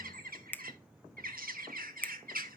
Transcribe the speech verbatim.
(no speech)